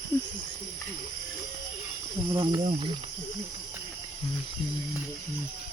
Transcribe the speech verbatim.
Orang-orang